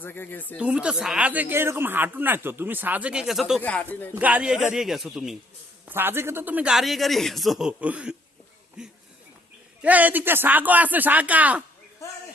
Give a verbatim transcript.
তুমি তো সাজেকে এরকম হাঁটু নাই তো, তুমি সাজেকে গেছো তো গাড়িয়ে গাড়িয়ে গেছো, তুমি সাজেকে তো তুমি গাড়িয়ে গাড়িয়ে গেছো। এদিকে শাকও আছে, শাকা।